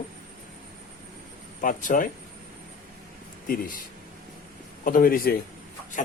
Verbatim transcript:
পাঁচ ছয় তিরিশ, কত বেরিয়েছে?